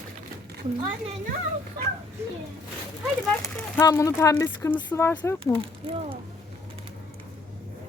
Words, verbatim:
Anne ne alsam ki? Hadi başka. Tamam, onun pembesi kırmızısı varsa yok mu? Yok.